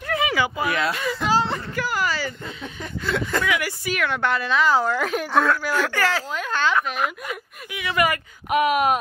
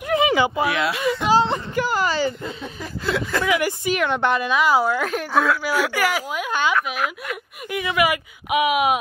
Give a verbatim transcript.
Did you hang up on yeah. her? Oh my god. We're gonna see her in about an hour. She's gonna be like, what happened? You're gonna be like, uh...